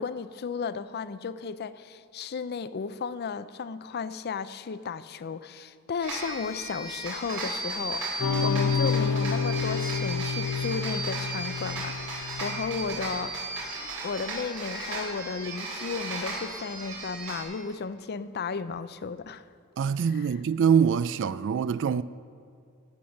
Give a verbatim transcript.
如果你租了的话，你就可以在室内无风的状况下去打球。但像我小时候的时候，我们就没有那么多钱去租那个场馆嘛。我和我的我的妹妹还有我的邻居，我们都是在那个马路中间打羽毛球的。啊，对对对，就跟我小时候的状况。